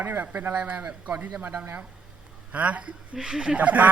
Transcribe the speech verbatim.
นี่แบบเป็นอะไรมาแบบก่อนที่จะมาดำน้ำฮะจับปลา